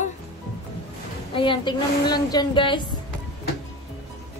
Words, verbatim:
Ayan, tingnan mo lang dyan guys.